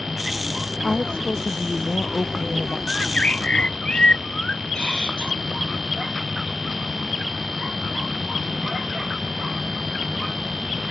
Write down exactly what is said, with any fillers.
I try to be more open about